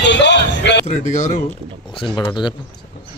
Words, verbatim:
రెడ్డి గారు